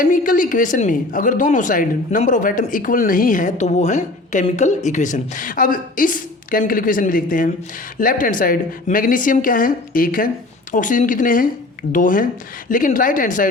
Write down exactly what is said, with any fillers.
Chemical equation में अगर दोनों side number of atom equal नहीं है तो वो है केमिकल इक्वेशन। अब इस केमिकल इक्वेशन में देखते हैं, लेफ्ट हैंड साइड मैग्नीशियम क्या है, एक है, ऑक्सीजन कितने हैं, दो हैं, लेकिन राइट हैंड साइड